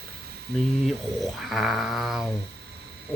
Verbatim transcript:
นี่ว้าว